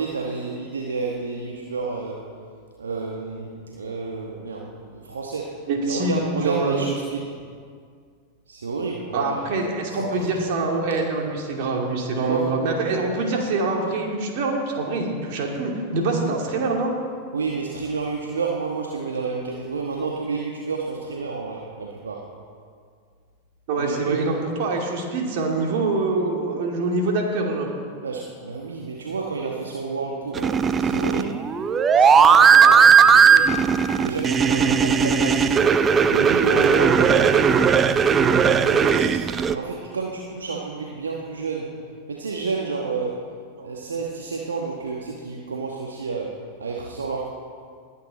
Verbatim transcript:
Les petits, genre. C'est horrible. Après, est-ce qu'on peut dire ça? Ouais, non, lui c'est grave, lui c'est vraiment grave. Mais après, on peut dire c'est un vrai youtubeur, lui, parce qu'en vrai, il touche à tout. De base, c'est un streamer, non? Oui, streamer, youtubeur, moi je te mets dans la catégorie maintenant, tous les youtubeurs sont streamers en vrai, pour la plupart. Ouais, c'est vrai. Donc pour toi, iShowSpeed, c'est un niveau au niveau d'acteur. Bah, oui, tu vois, quand il a fait son rang. Comme tu touches un public bien plus jeune, mais tu sais, jeune, genre seize dix-sept ans, donc c'est qui commence aussi à, à être sans